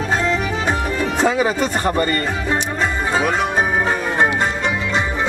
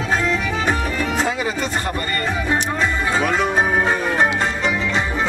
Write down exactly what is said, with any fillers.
څنګه ته خبرې بولو